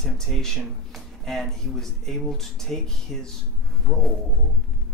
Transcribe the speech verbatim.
temptation, and he was able to take his role